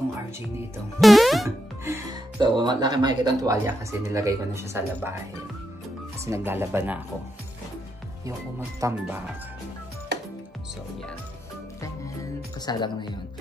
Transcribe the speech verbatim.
Ang R J nito. So, laki makikita ang tuwalya kasi nilagay ko na siya sa labahin. Kasi naglalaba na ako. Yung ko magtambak. So, yan. Then, kasalang na yun.